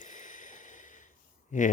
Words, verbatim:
Yeah.